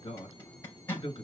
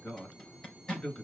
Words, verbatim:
God. Built a